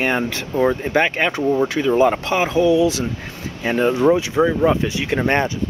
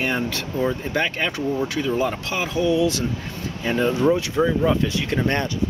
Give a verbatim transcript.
and or back after World War Two, there were a lot of potholes, and and uh, the roads are very rough, as you can imagine.